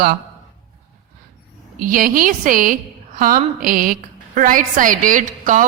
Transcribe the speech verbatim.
यहीं से हम एक राइट साइडेड कर्व